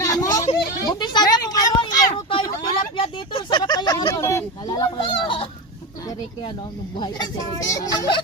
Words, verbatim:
Buti sana kung ano, inaro tayo tilapia dito. Sarap kaya ano. Nalala ko yung si Ricky, ano, nung buhay pa si Ricky.